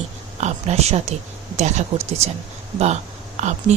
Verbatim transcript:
আপনার সাথে দেখা করতে চান বা আপনি